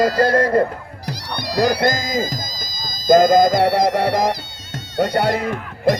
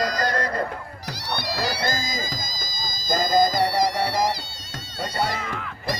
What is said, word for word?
challenge दादा दादा दादा वैशाली